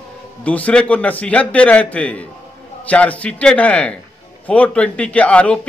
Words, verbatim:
दूसरे को नसीहत दे रहे थे, चार्जशीटेड हैं, फोर ट्वेंटी के आरोपी